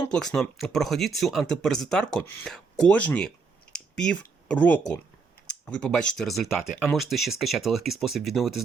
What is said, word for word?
комплексно проходіть цю антипаразитарку кожні пів року. Ви побачите результати. А можете ще скачати легкий спосіб відновити